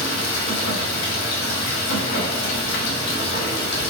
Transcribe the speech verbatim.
(no speech)